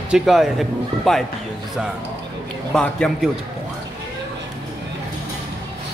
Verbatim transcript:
这个会败笔的是啥？肉咸叫一半。